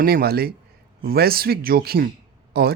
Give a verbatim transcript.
होने वाले वैश्विक जोखिम और